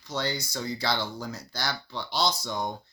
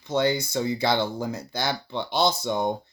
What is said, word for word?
plays, so you gotta limit that. But also,